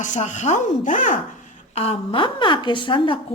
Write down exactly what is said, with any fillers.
Asahanda, a mammak esandako